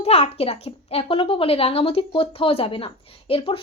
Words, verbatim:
আটকে রাখে। একলব্য বলে রাঙামাটি কোথাও যাবে না। এরপর